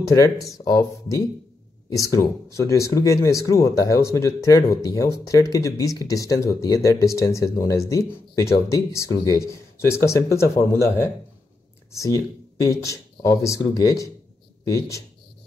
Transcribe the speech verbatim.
Threads of the screw. सो जो screw gauge में screw होता है उसमें जो थ्रेड होती है उस थ्रेड के जो बीच की डिस्टेंस होती है that distance is known as the pitch of the screw gauge. सो इसका सिंपल सा फॉर्मूला है सी pitch of screw gauge, pitch